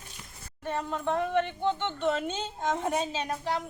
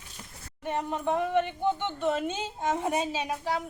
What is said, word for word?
আমার বাবার বাড়ি কত ধনী, আমার কাম